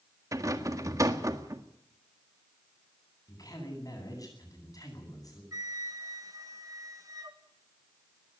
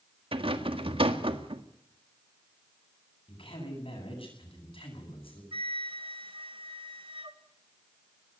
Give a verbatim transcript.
In Canning marriage and entanglements with